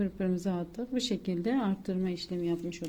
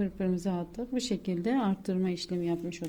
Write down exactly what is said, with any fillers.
Pırpırımızı attık. Bu şekilde arttırma işlemi yapmış olduk.